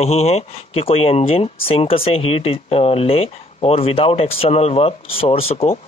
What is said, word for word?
नहीं है कि कोई इंजन सिंक से हीट ले और विदाउट एक्सटर्नल वर्क सोर्स को